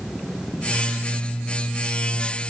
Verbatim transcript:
(no speech)